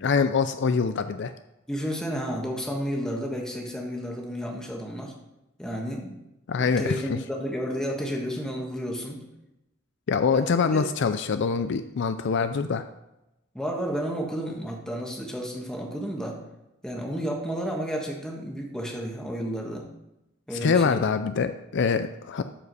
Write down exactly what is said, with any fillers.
Aynen o, o yılda bir de. Düşünsene ha, doksanlı yıllarda belki seksenli yıllarda bunu yapmış adamlar. Yani Aynen. televizyon ekranındaki ördeğe ateş ediyorsun ve onu vuruyorsun. Ya o acaba nasıl E, çalışıyordu? Onun bir mantığı vardır da. Var var, ben onu okudum. Hatta nasıl çalıştığını falan okudum da. Yani onu yapmaları ama gerçekten büyük başarı ya o yıllarda. Öyle bir Şey şey vardı yap. abi bir de. E,